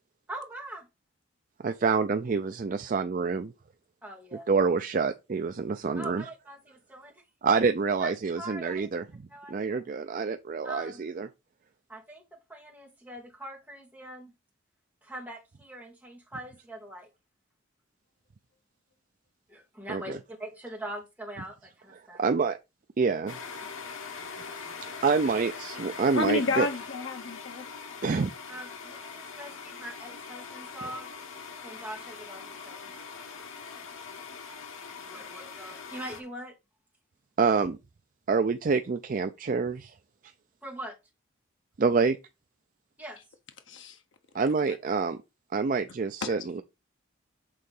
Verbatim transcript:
Oh, wow. I found him. He was in the sunroom. Oh, yeah. The door was shut. He was in the sunroom. Oh, he was still in? I didn't realize he was in there either. No, you're good. I didn't realize um, either. I think the plan is to go to the car cruise in, come back here and change clothes to go to the lake. And that okay. way you can make sure the dogs go out, that kind of stuff. I might, yeah. I might, I How might. How many dogs get... do you have? um, we just rescued my ex-husband's dog, and Josh has a dog himself. You might do what? Um, are we taking camp chairs? For what? The lake? Yes. I might, um, I might just sit and